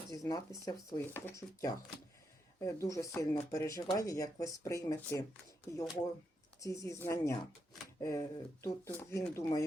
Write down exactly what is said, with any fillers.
зізнатися в своїх почуттях. Дуже сильно переживає, як ви сприймете його ці зізнання. Тут він думає,